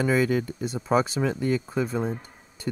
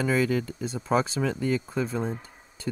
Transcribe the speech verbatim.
generated is approximately equivalent